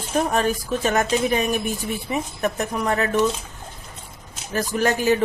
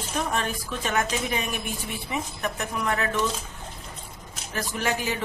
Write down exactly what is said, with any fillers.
तो और इसको चलाते भी रहेंगे बीच बीच में, तब तक हमारा डो रसगुल्ला के लिए